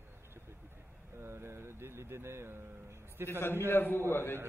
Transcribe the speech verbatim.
Je t'ai pas écouté. Euh, les, les Dénais. Euh, Stéphane Milavo avec